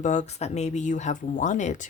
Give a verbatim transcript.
books that maybe you have wanted to